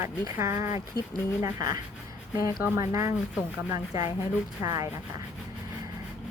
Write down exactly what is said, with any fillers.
สวัสดีค่ะคลิปนี้นะคะแม่ก็มานั่งส่งกำลังใจให้ลูกชายนะคะ